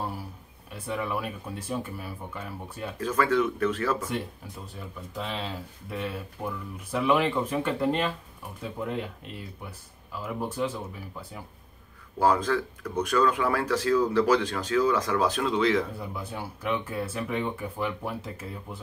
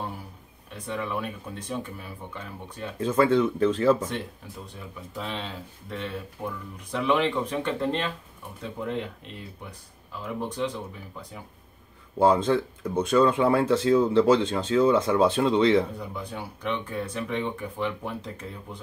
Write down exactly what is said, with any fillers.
Esa era la única condición, que me enfocara en boxear. ¿Eso fue en Tegucigalpa? Sí, en Tegucigalpa. Entonces, de, por ser la única opción que tenía, opté por ella. Y pues ahora el boxeo se volvió mi pasión. Wow, entonces el boxeo no solamente ha sido un deporte, sino ha sido la salvación de tu vida. La salvación. Creo que siempre digo que fue el puente que Dios puso